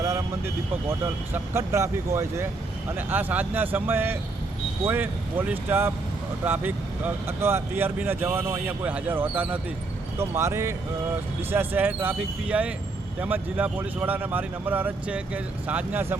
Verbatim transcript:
જલારામ મંદિર દીપક હોટલ સખત ટ્રાફિક હોય છે અને આ સાંજના સમયે કોઈ પોલીસ સ્ટાફ ટ્રાફિક અથવા ટીઆરબીના જવાનો અહીંયા કોઈ હાજર હોતા નથી. તો મારે ડીસા શહેર ટ્રાફિક પીઆઈ તેમજ જિલ્લા પોલીસ વડાને મારી નમ્ર અરજ છે કે સાંજના સમય